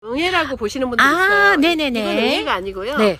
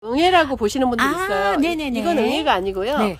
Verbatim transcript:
응애라고 보시는 분들 아, 있어요. 네네네. 이건 응애가 아니고요. 네.